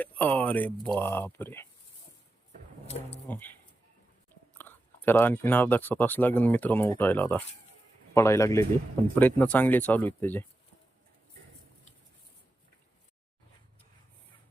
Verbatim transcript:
अरे बापरे. त्याला आणखीन अर्धा एक तास लागेल मित्रांनो उठायला. आता पडायला लागलेली पण प्रयत्न चांगले चालू आहेत त्याचे.